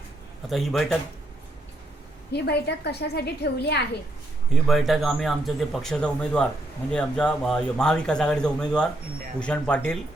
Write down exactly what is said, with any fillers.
आता ही बैठक ही बैठक कशासाठी ठेवली आहे? ही बैठक आम्ही आमच्या ते पक्षाचा उमेदवार म्हणजे आमच्या महाविकास आघाडीचा उमेदवार भूषण पाटील